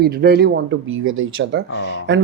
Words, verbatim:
We really want to be with each other. Oh. And